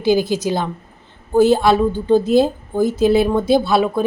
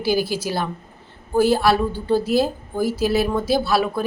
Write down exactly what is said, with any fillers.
কেটে রেখেছিলাম ওই আলু দুটো দিয়ে ওই তেলের মধ্যে ভালো করে